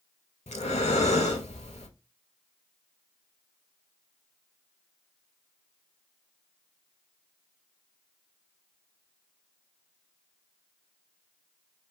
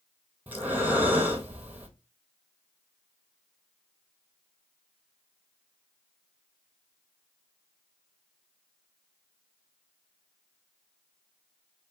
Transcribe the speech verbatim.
(no speech)